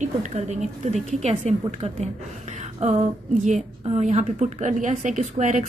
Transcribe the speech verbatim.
Put कर देंगे। तो देखिए कैसे हम पुट करते हैं। आ, ये यहाँ पे पुट कर दिया सेक स्क्वायर एक्स